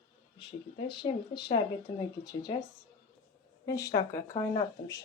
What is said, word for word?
Bu şekilde. Şimdi şerbetine geçeceğiz. beş dakika kaynattım